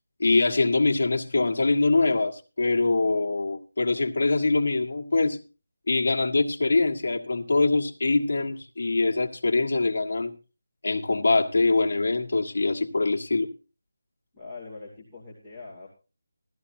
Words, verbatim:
y haciendo misiones que van saliendo nuevas, pero, pero siempre es así lo mismo, pues, y ganando experiencia. De pronto esos ítems y esa experiencia se ganan en combate o en eventos y así por el estilo. Vale, vale, tipo G T A.